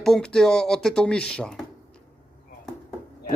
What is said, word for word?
punkty o, o tytuł mistrza.